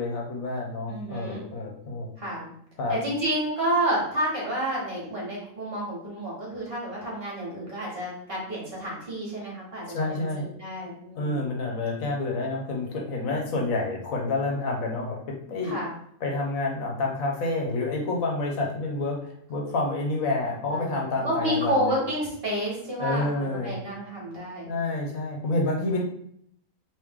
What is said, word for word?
เลยครับคุณแม่เนาะเออเออโอ้ค่ะแต่จครับริงๆก็ถ้าเกิดว่าในเหมือนในมุมมองของคุณหมวกก็คือถ้าเกิดว่าทำงานอย่างอื่นก็อาจจะการเปลี่ยนสถานที่ใช่ไหมคะก็อาจจะใชทำให้่เซ็งได้อืๆเออมมันอาจจะแก้เบื่อได้เนาะคุณคุณเห็นไหมส่วนใหญ่คนก็เริ่มทำกันเนาะแบบไปไปค่ะไปทำงานอ่าตามคาเฟหรือไอ้พวกบางบริษัทที่เป็น work work from anywhere เขาก็ไปทำตามพวกมี ต่างจังหวัดเลย co-working space ที่เว่าเหมือนว่าไปออนั่งทำได้ใช่ๆผมเห็นบางที่ไป